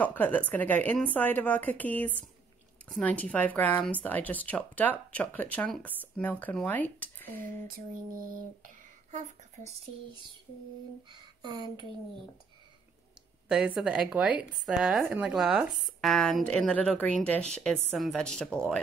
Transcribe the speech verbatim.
chocolate that's going to go inside of our cookies. It's ninety-five grams that I just chopped up, chocolate chunks, milk and white. And we need half a cup of teaspoon, and we need... Those are the egg whites there in the glass, and in the little green dish is some vegetable oil.